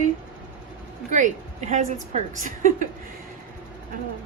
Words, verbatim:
great. It has its perks. um,